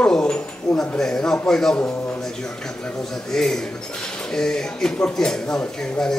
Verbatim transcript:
Solo una breve, no? Poi dopo leggi qualche altra cosa te, eh, il portiere, no? Perché mi pare